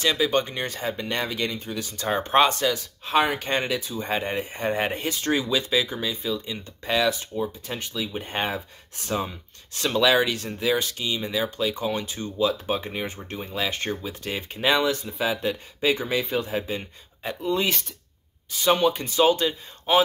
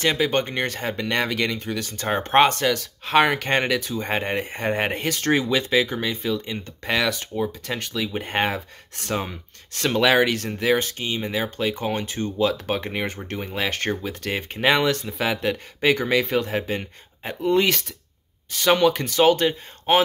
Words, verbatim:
Tampa Bay Buccaneers had been navigating through this entire process, hiring candidates who had had, had had a history with Baker Mayfield in the past, or potentially would have some similarities in their scheme and their play calling to what the Buccaneers were doing last year with Dave Canales, and the fact that Baker Mayfield had been at least somewhat consulted on